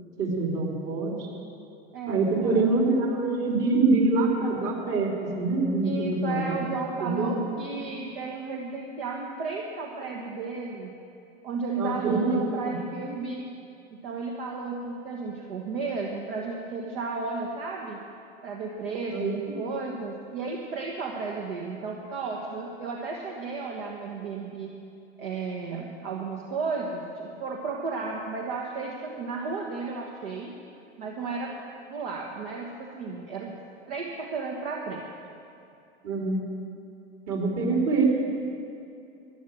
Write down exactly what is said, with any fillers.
Não sei se o João pode. Aí É, depois eu olhava no Airbnb lá, per- lá perto, assim, né? Como você está isso é, o falando. João falou Entendeu? que tem um residencial em frente ao prédio dele, onde eles Nossa, seria alugam para legal. Airbnb. Então ele falou assim que se a gente for mesmo, pra gente, que ele já olha, sabe? Para ver preço, essas Aí, coisas. E é em frente ao prédio dele, então fica ótimo. Eu, eu até cheguei a olhar no Airbnb é, algumas coisas, tipo, pro- procurar, mas eu achei, tipo assim, na rua dele eu achei, mas não era do lado, não era tipo assim, era uns três quarteirões para frente. hum, não vou pegar com ele.